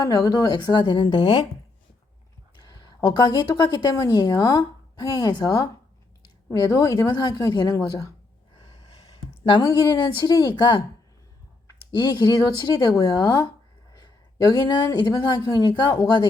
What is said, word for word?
그럼 여기도 x가 되는데 억각이 똑같기 때문이에요. 평행해서. 얘도 이등분 삼각형이 되는 거죠. 남은 길이는 칠이니까 이 길이도 칠이 되고요. 여기는 이등분 삼각형이니까 오가 되겠죠.